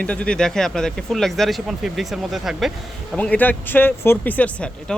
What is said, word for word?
এটা যদি দেখে আপনাদেরকে ফুল লাক্সারি শিফন ফেব্রিক্সের মধ্যে থাকবে এবং এটা হচ্ছে ফোর পিসের সেট। এটা